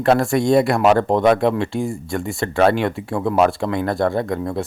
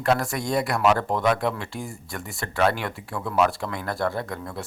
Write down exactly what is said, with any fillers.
करने से ये है कि हमारे पौधा का मिट्टी जल्दी से ड्राई नहीं होती, क्योंकि मार्च का महीना चल रहा है, गर्मियों का